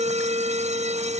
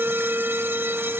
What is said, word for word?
(no speech)